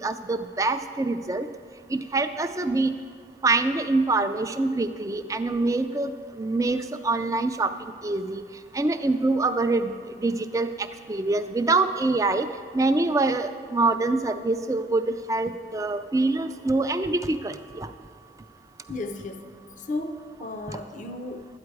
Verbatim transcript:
us the best result. It helps us uh, be find the information quickly and make uh, makes online shopping easy and improve our digital experience. Without A I, many wo- modern service would help uh, feel slow and difficult. Yeah. Yes, yes. So, uh, you